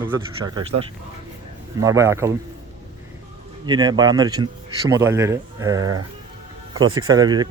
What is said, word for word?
Hızla düşmüş arkadaşlar. Bunlar bayağı kalın. Yine bayanlar için şu modelleri e, klasik sayılabilecek